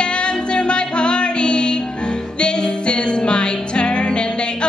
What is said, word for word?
Answer my party. This is my turn and they